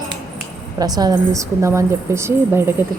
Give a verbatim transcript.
ప్రసాదం తీసుకుందామని చెప్పేసి బయటకైతే